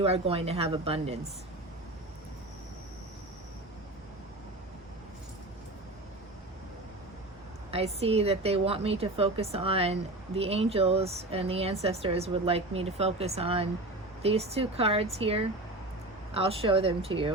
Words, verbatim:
You are going to have abundance. I see that they want me to focus on, the angels and the ancestors would like me to focus on these two cards here. I'll show them to you.